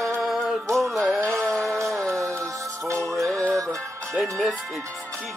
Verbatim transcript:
won't last forever. They missed it.